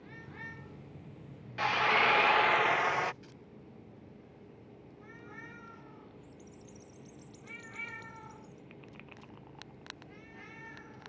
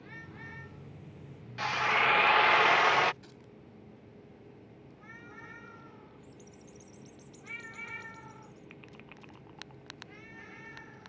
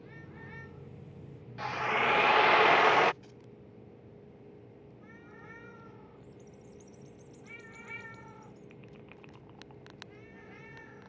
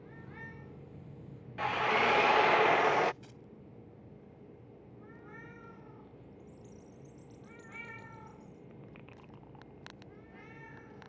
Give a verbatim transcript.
(no speech)